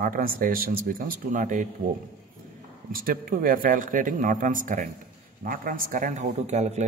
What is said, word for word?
Norton's resistance becomes two hundred eight ohm. In step two, we are calculating Norton's current. Norton's current, how to calculate?